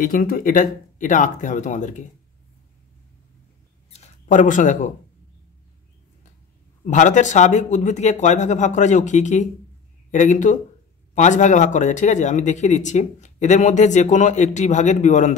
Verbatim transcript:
এই কিন্তু এটা এটা আঁকতে হবে তোমাদেরকে। পরের প্রশ্ন দেখো, ভারতের স্বাভাবিক উদ্ভিদকে কয় ভাগে ভাগ করা যায় ও কী কী? এটা কিন্তু পাঁচ ভাগে ভাগ করা যায়, ঠিক আছে? আমি দেখিয়ে দিচ্ছি। এদের মধ্যে যে কোনো একটি ভাগের বিবরণ